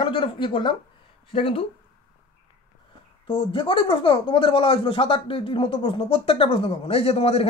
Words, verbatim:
কেন জন্য ইয়ে করলাম সেটা কিন্তু। তো যে কটি প্রশ্ন তোমাদের বলা হয়েছিল সাত আটটির মতো প্রশ্ন, প্রত্যেকটা প্রশ্ন পাবো না। এই যে তোমাদের